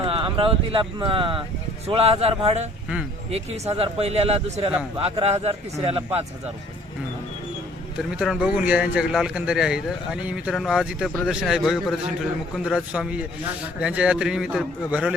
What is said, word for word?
अमरावतीला सोळा हजार भाडं, एकवीस हजार पहिल्याला, दुसऱ्याला अकरा हजार, तिसऱ्याला पाच हजार रुपये. तर मित्रांनो बघून घ्या, यांच्याकडे लाल कंदारे आहेत. आणि मित्रांनो आज इथं प्रदर्शन आहे, भव्य प्रदर्शन ठेवलेलं मुकुंदराज स्वामी यांच्या यात्रेनिमित्त भरवले